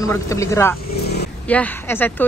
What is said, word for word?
baru kita beli gerak. Ya, as I told